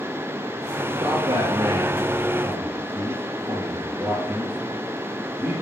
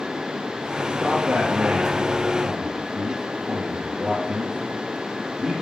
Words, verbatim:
Stop that man.